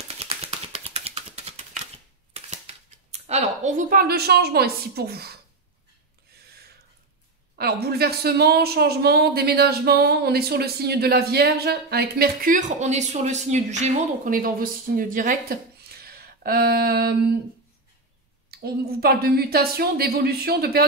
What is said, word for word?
Alors, on vous parle de changement ici pour vous. Alors, bouleversement, changement, déménagement, on est sur le signe de la Vierge. Avec Mercure, on est sur le signe du Gémeaux, donc on est dans vos signes directs. Euh, on vous parle de mutation, d'évolution, de période